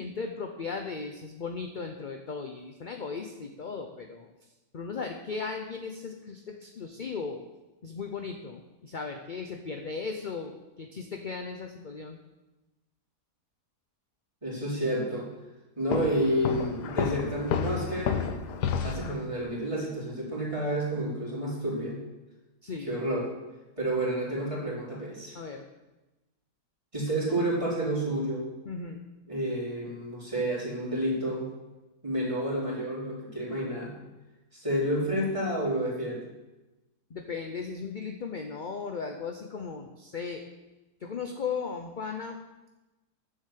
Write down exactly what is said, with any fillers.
de propiedades es bonito dentro de todo y suena egoísta y todo, pero, pero uno saber que alguien es exclusivo es muy bonito y saber que se pierde eso, qué chiste queda en esa situación. Eso es cierto, no, y de cierta forma es que hasta cuando se repite la situación se pone cada vez como incluso más turbia. Sí. Qué horror. Pero bueno, no tengo otra pregunta, pues. A ver. Si usted descubre un parcero suyo, uh-huh. eh, no sé, haciendo un delito menor o mayor, lo que quiere imaginar, ¿usted lo enfrenta o lo defiende? Depende, si es un delito menor o algo así como, no sé. Yo conozco a un pana